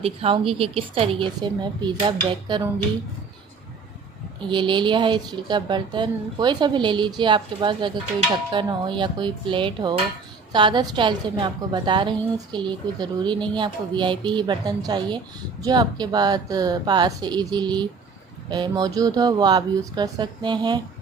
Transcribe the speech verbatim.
दिखाऊंगी कि किस तरीके से मैं पिज़्ज़ा बेक करूंगी। ये ले लिया है स्टील का बर्तन, कोई सा भी ले लीजिए आपके पास, अगर कोई ढक्कन हो या कोई प्लेट हो। सादा स्टाइल से मैं आपको बता रही हूँ, इसके लिए कोई ज़रूरी नहीं है आपको वीआईपी ही बर्तन चाहिए। जो आपके पास पास इजीली मौजूद हो वो आप यूज़ कर सकते हैं।